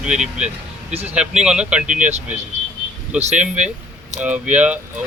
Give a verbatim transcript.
be replaced. This is happening on a continuous basis. So same way, uh, we are